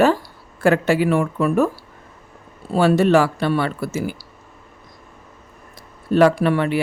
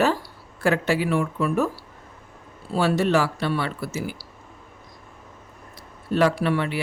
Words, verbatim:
ಕರೆಕ್ಟಾಗಿ ನೋಡಿಕೊಂಡು ಒಂದು ಲಾಕ್ನ ಮಾಡ್ಕೋತೀನಿ. ಲಾಕ್ನ ಮಾಡಿ